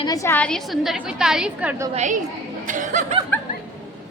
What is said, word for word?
मैं चाह रही हूँ सुंदर कोई तारीफ कर दो भाई।